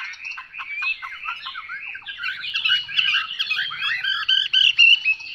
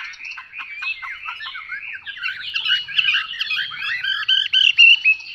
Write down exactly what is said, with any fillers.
(no speech)